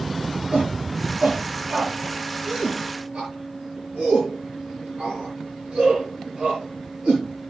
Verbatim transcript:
(no speech)